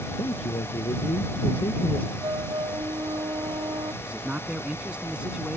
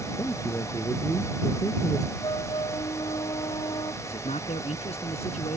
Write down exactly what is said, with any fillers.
Thank you, Uncle Wiggily, for taking it. Is it not their interest in the situation?